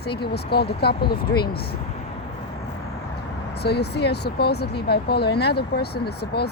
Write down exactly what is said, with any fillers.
I think it was called A Couple of Dreams. So you see her supposedly bipolar. Another person that supposedly